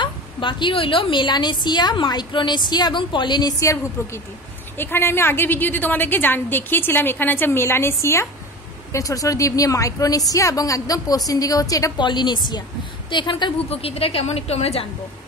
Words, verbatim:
বাকি রইল Melanesia, Micronesia এবং পলিনেশিয়ার ভূপ্রকৃতি। এখানে আমি আগের ভিডিওতে তোমাদেরকে দেখিয়েছিলাম, এখানে আছে মেলানেশিয়া, ছোট ছোট দ্বীপ নিয়ে মাইক্রোনেশিয়া এবং একদম পশ্চিম দিকে হচ্ছে এটা পলিনেশিয়া। তো এখানকার ভূপ্রকৃতিটা কেমন একটু আমরা জানবো।